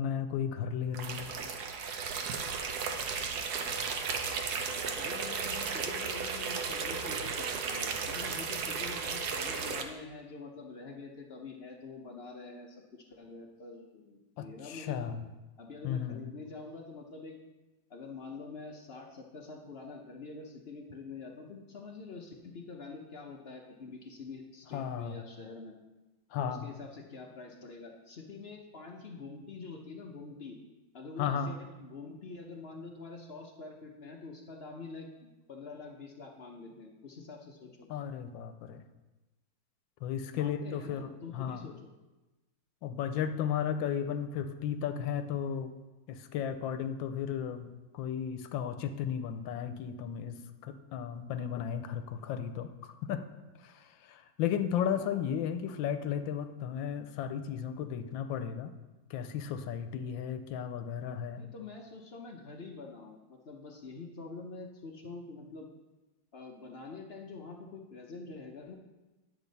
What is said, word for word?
नया कोई घर ले रहे हैं। जो मतलब रह गए थे तो अभी है तो वो बना रहे हैं, सब कुछ कर रहे हैं, पर मेरा अच्छा। मतलब अभी अगर मैं हम्म। खरीदने जाऊंगा तो मतलब एक, अगर मान लो मैं साठ सत्तर साल पुराना घर भी अगर सिटी में खरीदने जाता हूँ तो समझ ही लो सिटी का वैल्यू क्या होता है, कहीं भी किसी भी स्टेट में या हाँ शहर में, तो उसके हाँ हिसाब से क्या प्राइस पड़ेगा। सिटी में एक पान की गुमटी जो होती है ना, गुमटी, अगर वो हाँ एक हाँ। सेम गुमटी अगर मान लो तुम्हारे सौ स्क्वायर फीट में है तो उसका दाम ही लाइक पंद्रह लाख बीस लाख मांग लेते हैं, उस हिसाब से सोचो। अरे बाप रे। तो इसके लिए मानते तो हैं ना, फिर तुम खुद ही हाँ। सोचो। और बजट तुम्हारा करीबन फिफ्टी तक है तो इसके अकॉर्डिंग तो फिर कोई इसका औचित्य नहीं बनता है कि तुम इस ख- अ, बने बनाए घर को खरीदो। लेकिन थोड़ा सा ये है कि फ्लैट लेते वक्त हमें सारी चीज़ों को देखना पड़ेगा, कैसी सोसाइटी है क्या वगैरह है। नहीं तो मैं सोच रहा हूँ मैं घर ही बनाऊं, मतलब बस यही प्रॉब्लम मैं सोच रहा हूँ कि मतलब अ, बनाने टाइम जो वहां पे कोई प्रेजेंट रहेगा ना,